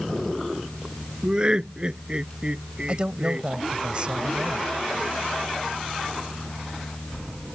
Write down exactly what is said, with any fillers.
I don't know that I, if I saw it.